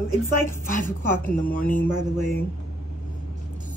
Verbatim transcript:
It's like five o'clock in the morning, by the way.